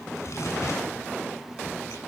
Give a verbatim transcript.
(no speech)